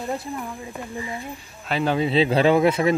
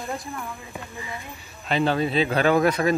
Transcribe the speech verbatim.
हाय नवीन हे घर वगैरे सगळे